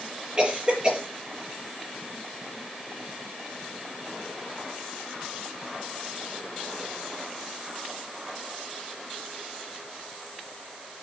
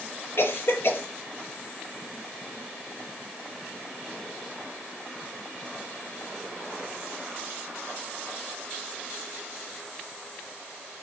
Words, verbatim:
(no speech)